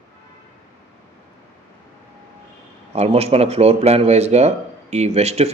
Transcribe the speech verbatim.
almost మన floor plan వైజ్గా ఈ వెస్ట్